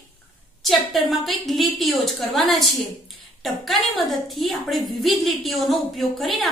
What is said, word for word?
ચેપ્ટરમાં કંઈક લીટીઓ જ કરવાના છીએ. ટપકાની મદદથી આપણે વિવિધ લીટીઓનો ઉપયોગ કરીને